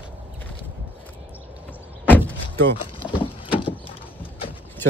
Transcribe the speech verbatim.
तो